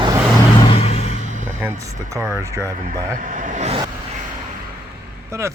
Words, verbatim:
Hence the cars driving by. But I